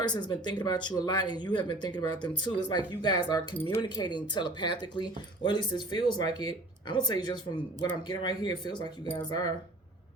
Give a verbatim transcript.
person's been thinking about you a lot and you have been thinking about them too. It's like you guys are communicating telepathically, or at least it feels like it. I'm gonna tell you just from what I'm getting right here, it feels like you guys are.